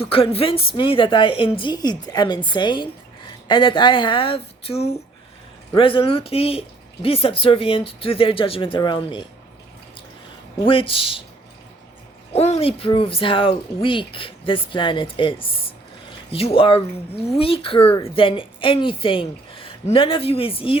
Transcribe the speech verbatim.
to convince me that I indeed am insane and that I have to resolutely be subservient to their judgment around me, which only proves how weak this planet is. You are weaker than anything. None of you is even